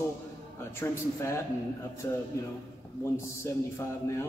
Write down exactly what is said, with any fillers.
Uh, trim some fat and up to, you know, one seventy-five now.